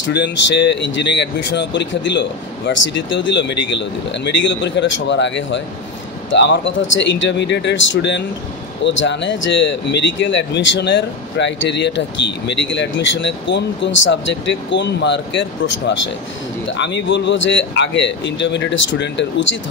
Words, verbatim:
Student সে engineering admission পরীক্ষা দিল, ভার্সিটিতেও দিল, মেডিকেলেও দিল। অ্যান্ড মেডিকেলের পরীক্ষাটা সবার আগে হয়। তো আমার কথা হচ্ছে ইন্টারমিডিয়েটের স্টুডেন্ট ও জানে যে মেডিকেল অ্যাডমিশনের ক্রাইটেরিয়াটা কি, মেডিকেল অ্যাডমিশনে কোন কোন সাবজেক্টে কোন মার্কের প্রশ্ন আসে। তো আমি বলবো যে আগে ইন্টারমিডিয়েটের স্টুডেন্টের উচিত